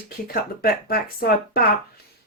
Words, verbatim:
kick up the back backside, but